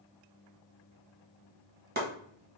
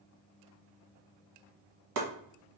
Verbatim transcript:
(no speech)